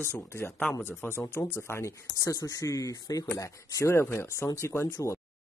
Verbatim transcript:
四十五对角，大拇指放松，中指发力，射出去飞回来。喜欢的朋友双击关注我。